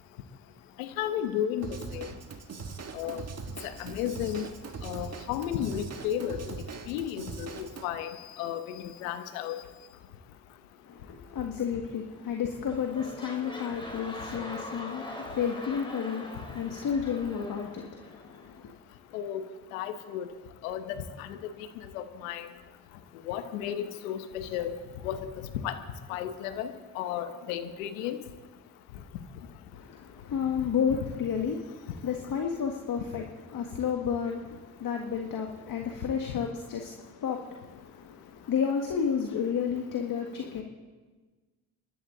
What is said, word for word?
I have been doing the same. Uh, it's amazing uh, how many unique flavors and experiences you find uh, when you branch out. Absolutely. I discovered this tiny fireplace last night. They're green color. I'm still dreaming about it. Oh, Thai food. Oh, that's another weakness of mine. What made it so special? Was it the spi- spice level or the ingredients? Um, both, really. The spice was perfect. A slow burn that built up, and the fresh herbs just popped. They also used really tender chicken.